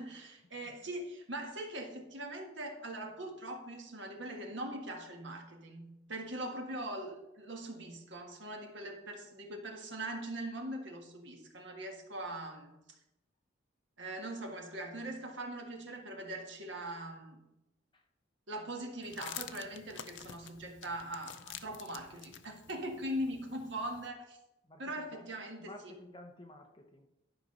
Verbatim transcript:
Ehm, sì, ma sai che effettivamente allora purtroppo io sono una di quelle che non mi piace il marketing, perché lo proprio lo subisco, sono una di quelle pers- di quei personaggi nel mondo che lo subisco, non riesco a eh, non so come spiegarti, non riesco a farmelo piacere per vederci la, la positività, poi probabilmente perché sono soggetta a, a troppo marketing, quindi mi confonde, però Marketing, effettivamente sì. marketing anti-marketing.